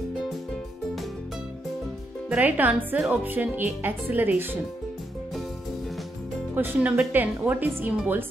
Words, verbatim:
The right answer option A, acceleration. Question number ten. What is impulse?